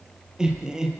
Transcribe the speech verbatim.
(no speech)